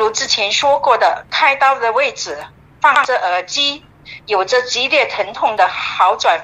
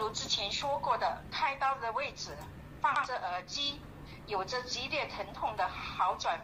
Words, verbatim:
如之前说过的，开刀的位置放着耳机，有着激烈疼痛的好转